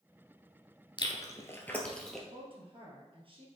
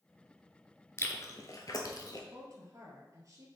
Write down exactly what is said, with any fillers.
He spoke to her, and she